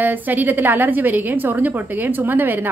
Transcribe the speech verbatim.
ശരീരത്തിൽ അലർജി വരികയും ചൊറിഞ്ഞു പൊട്ടുകയും ചുമന്ന് വരുന്ന